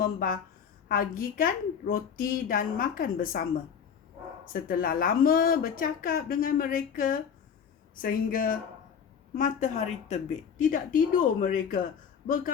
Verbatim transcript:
membahagikan roti dan makan bersama. Setelah lama bercakap dengan mereka sehingga matahari terbit, tidak tidur mereka.